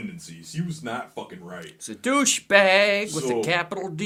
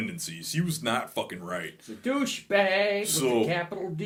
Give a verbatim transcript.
tendencies. He was not fucking right. It's a douchebag so, with a capital D.